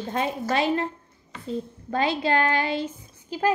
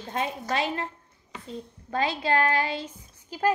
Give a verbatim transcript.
Bye, bye na. Si bye guys. Sige, bye.